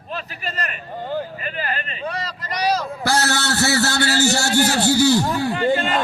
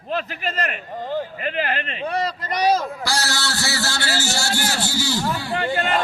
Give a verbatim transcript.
वो सिकंदर है है नहीं पहलवान शेख जामिल अली शाह यूसुफ सीधी